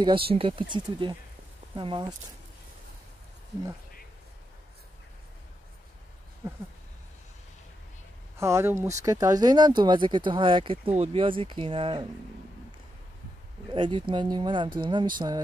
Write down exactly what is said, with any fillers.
Égassünk egy picit, ugye? Nem azt. Na. Három muszketás, de én nem tudom ezeket a helyeket, Lordby, azért kéne együtt menjünk, mert nem tudom, nem is nagyon